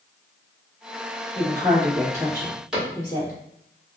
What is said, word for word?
"Even harder to get attention," he said.